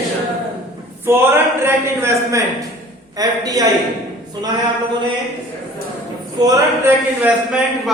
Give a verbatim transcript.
Foreign direct investment F D I सुना है आप लोगों ने? Foreign direct investment